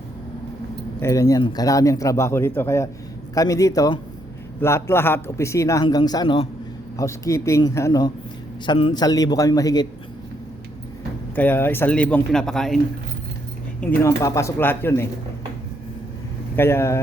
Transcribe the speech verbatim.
Kaya ganyan, karami ang trabaho dito. Kaya kami dito, lahat-lahat, opisina hanggang sa ano, housekeeping, ano, san, san libo kami mahigit. Kaya isang libo ang pinapakain. Hindi naman papasok lahat yun eh. Kaya